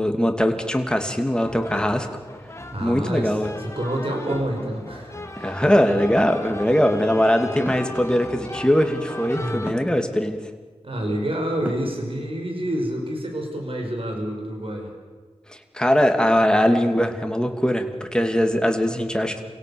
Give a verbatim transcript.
um hotel que tinha um cassino lá, Hotel Carrasco. Muito Ah, legal, velho. ficou no hotel bom, então. Aham, é legal, é bem legal. Minha namorada tem mais poder aquisitivo, a gente foi, foi bem legal a experiência. Ah, legal isso. Me, me diz, o que você gostou mais de lá do, do Uruguai? Cara, a, a língua é uma loucura, porque às vezes, às vezes a gente acha que